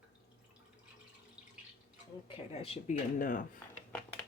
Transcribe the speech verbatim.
Okay, that should be enough.